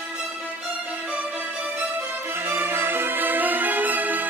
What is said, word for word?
(no speech)